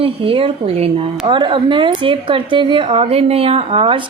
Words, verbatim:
Hair को लेना है। और अब मैं शेप करते हुए आ गई मैं यहाँ आज